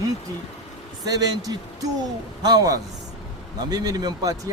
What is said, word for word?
mti seventy two hours, na mimi nimempatia